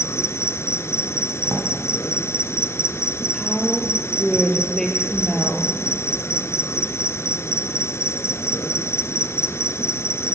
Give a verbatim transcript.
How would they smell?